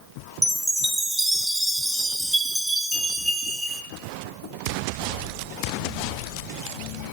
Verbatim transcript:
(no speech)